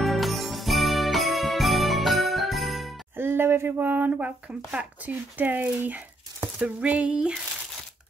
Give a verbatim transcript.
Hello everyone, welcome back to day three